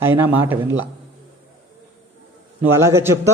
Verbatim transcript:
అయినా మాట వినలా. నువ్వు అలాగే చెప్తావు.